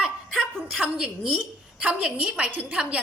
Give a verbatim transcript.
ถ้าคุณทำอย่างนี้ทำอย่างนี้หมายถึงทำอย่าง